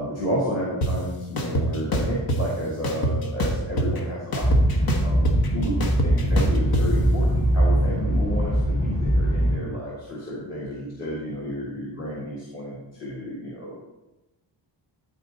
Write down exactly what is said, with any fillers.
But you also have times when you're day, like as, uh, as everyone has a lot. Um, people who think family is very important. Our family will want us to be there in their lives for certain things. As you said, you know, your, your grandniece wanted to, you know,